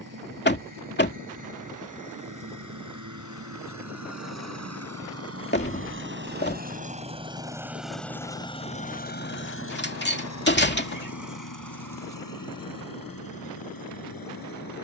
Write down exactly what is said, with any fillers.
(no speech)